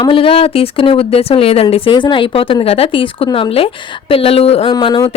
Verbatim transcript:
మామూలుగా తీసుకునే ఉద్దేశం లేదండి, సీజన్ అయిపోతుంది కదా తీసుకుందాంలే, పిల్లలు మనం